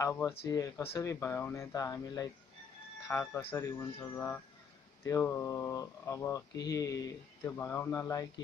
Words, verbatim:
अब चाहिँ कसरी भगाउने त हामीलाई थाहा कसरी हुन्छ र त्यो अब केही त्यो भगाउनलाई